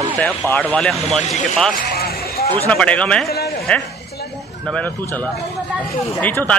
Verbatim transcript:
चलते हैं पहाड़ वाले हनुमान जी के पास। पूछना पड़ेगा मैं, है ना, मैंने तू चला नीचे उतार।